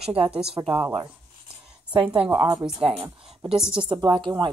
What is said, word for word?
Actually got this for a dollar. Same thing with Aubrey's gown. But this is just a black and white